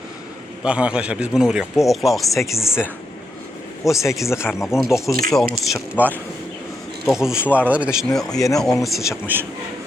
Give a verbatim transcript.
Bakın arkadaşlar biz bunu vuruyoruz. Bu oklavak sekizlisi. O sekizli karma. Bunun dokuzlusu ve onlusu çıktı var. dokuzlusu vardı. Bir de şimdi yeni onlusu çıkmış.